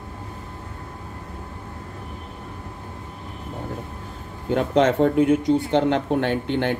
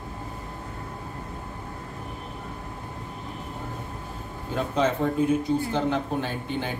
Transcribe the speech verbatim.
फिर आपका F I to जो चूज़ करना आपको नाइन्टी नाइन्टी